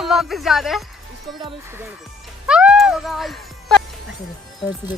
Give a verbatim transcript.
वापस जा रहे हैं। इसको भी डालो, इसको डाल दो। Hello guys. ऐसे दे, ऐसे दे।